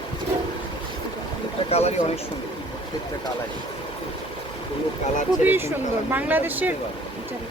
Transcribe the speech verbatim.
এটা কালারই অনেক সুন্দর, প্রত্যেকটা কালারই খুবই সুন্দর। বাংলাদেশের